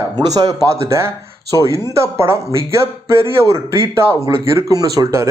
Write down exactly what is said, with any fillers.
முழுசாகவே பார்த்துட்டேன். ஸோ இந்த படம் மிகப்பெரிய ஒரு ட்ரீட்டாக உங்களுக்கு இருக்கும்னு சொல்லிட்டாரு.